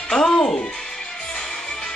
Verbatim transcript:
Oh!